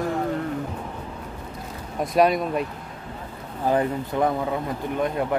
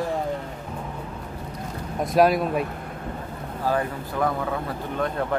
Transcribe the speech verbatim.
अस्सलाम वालेकुम भाई। वालेकुम सलाम व रहमतुल्लाहि व बरकातहू।